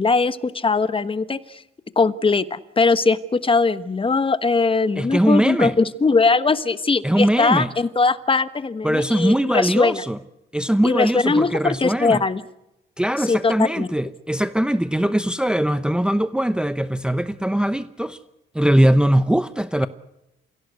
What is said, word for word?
la he escuchado realmente completa, pero sí he escuchado el lo, eh, es que es un meme, sube, algo así, sí, es un está meme. En todas partes el meme. Pero eso es muy valioso, resuena. Eso es muy y valioso porque resuena. Porque es real. Claro, sí, exactamente, totalmente. exactamente. ¿Y qué es lo que sucede? Nos estamos dando cuenta de que a pesar de que estamos adictos, en realidad no nos gusta estar